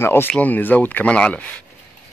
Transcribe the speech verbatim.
احنا اصلا نزود كمان علف.